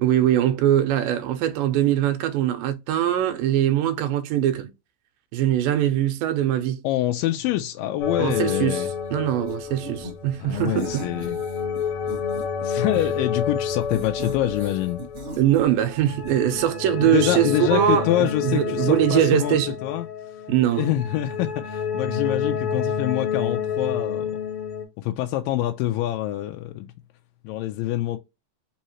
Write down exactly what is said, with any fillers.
Oui, oui, on peut là, heu, en fait, en deux mille vingt-quatre, on a atteint les moins quarante-huit degrés. Je n'ai jamais vu ça de ma vie. En Celsius? Ah En ouais. Celsius. Non, non, en Celsius. Ah ouais, c'est et du coup, tu sortais pas de chez toi, j'imagine? Non, bah, heu, sortir de Déjà chez déjà que soi, toi, je sais que tu v sors voulait pas dire souvent rester de ch chez toi. non. Donc j'imagine que quand il fait moins quarante-trois, heu, on peut pas s'attendre à te voir, heu, d dans les événements